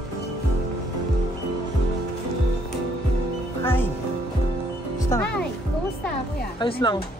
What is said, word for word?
Hi. Stop. Hi, kumusta kuya? Ayos lang.